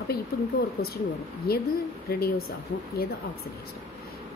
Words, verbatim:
அப்போ இப்போ இங்கே ஒரு கொஸ்டின் வரும், எது ரெடியூஸ் ஆகும், எது ஆக்சிடைஸ் ஆகும்.